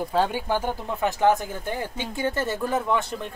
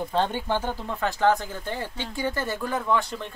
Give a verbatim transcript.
fabric ಮಾತ್ರ ತುಂಬಾ first class ಆಗಿರುತ್ತೆ, ತಿಕ್ ಇರುತ್ತೆ, ರೆಗ್ಯುಲರ್ ವಾಶ್